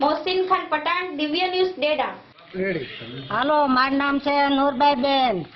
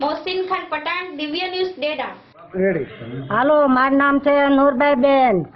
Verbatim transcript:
મોહસિન ખાન પઠાણ, દિવ્ય ન્યૂઝ ડેડા. હાલો, મારું નામ છે નૂરબાઈ બેન.